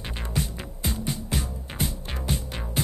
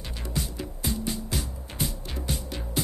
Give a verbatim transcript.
(no speech)